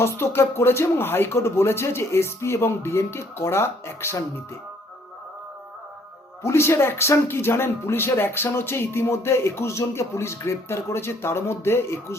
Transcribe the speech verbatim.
হস্তক্ষেপ করেছে এবং হাইকোর্ট বলেছে যে এসপি এবং ডিএমকে কড়া অ্যাকশন নিতে। পুলিশের অ্যাকশন কি জানেন? পুলিশের অ্যাকশন হচ্ছে ইতিমধ্যে একুশ জনকে পুলিশ গ্রেপ্তার করেছে, তার মধ্যে একুশ